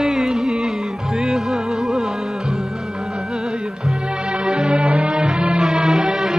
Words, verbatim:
عيني في هواك